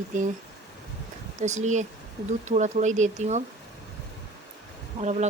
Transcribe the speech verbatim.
पीते हैं, तो इसलिए दूध थोड़ा थोड़ा ही देती हूँ अब। और अब